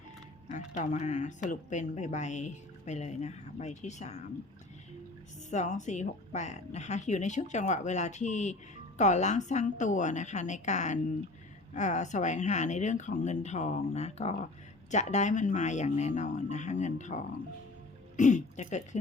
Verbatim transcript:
ต่อมาสรุปเป็นใบใบไปเลยนะคะใบที่สามสองสี่หกแปดนะคะอยู่ในช่วงจังหวะเวลาที่ก่อร่างสร้างตัวนะคะในการแสวงหาในเรื่องของเงินทองนะก็จะได้มันมาอย่างแน่นอนนะคะเงินทอง จะเกิดขึ้น